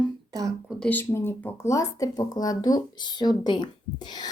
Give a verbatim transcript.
Так, куди ж мені покласти? Покладу сюди.